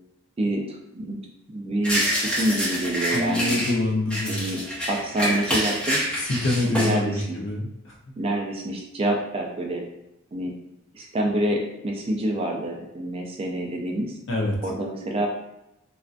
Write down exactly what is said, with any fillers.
bir bir tutum gibi geliyor yani. Bak sana mesaj attım. Neredesin? Neredesin işte cevap ver böyle. Hani eskiden böyle Messenger vardı. M S N dediğimiz. Evet. Orada mesela